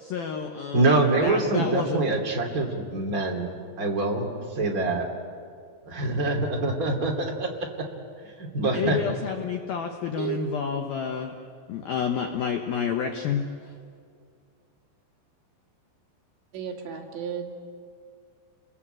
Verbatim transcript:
So um, No, they were that some that definitely wasn't. attractive men. I will say that. Anybody else But have any thoughts that don't involve uh, uh, my, my my erection? They attracted.